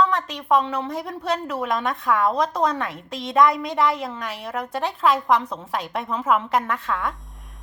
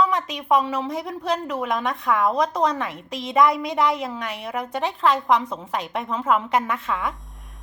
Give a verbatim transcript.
ก็มาตีฟองนมให้เพื่อนๆดูแล้วนะคะว่าตัวไหนตีได้ไม่ได้ยังไงเราจะได้คลายความสงสัยไปพร้อมๆกันนะคะ